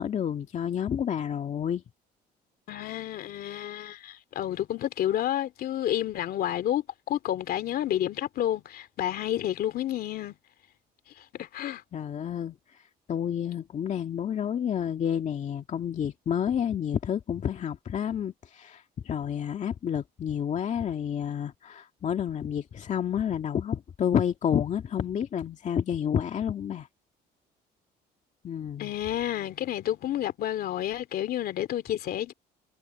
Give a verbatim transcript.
mở đường cho nhóm của bà rồi. À, à. Ừ, tôi cũng thích kiểu đó chứ im lặng hoài cuối cuối cùng cả nhóm bị điểm thấp luôn. Bà hay thiệt luôn á nha. Rồi ờ, tôi ờ, cũng đang bối rối ờ, ghê nè, công việc mới á, nhiều thứ cũng phải học lắm. Rồi ờ, áp lực nhiều quá rồi ờ, mỗi lần làm việc xong á, là đầu óc tôi quay cuồng hết, không biết làm sao cho hiệu quả luôn bà. Ừ. À, cái này tôi cũng gặp qua rồi á, kiểu như là để tôi chia sẻ